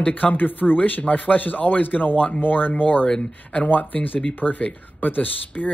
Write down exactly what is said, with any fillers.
to come to fruition. My flesh is always going to want more and more and, and want things to be perfect. But the Spirit